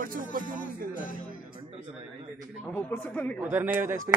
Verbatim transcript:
ऊपर से ऊपर क्यों नहीं निकल रहा है? ऊपर से ऊपर निकल उधर नहीं रहता।